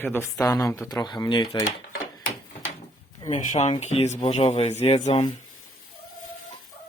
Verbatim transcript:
dostaną, to trochę mniej tej mieszanki zbożowej zjedzą.